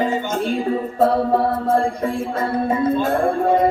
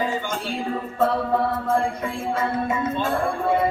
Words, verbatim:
Nirupama Mahima